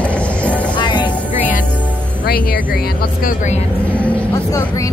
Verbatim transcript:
All right, Grant. Right here, Grant. Let's go, Grant. Let's go, Grant.